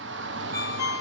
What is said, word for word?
(no speech)